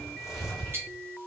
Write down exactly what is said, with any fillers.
(no speech)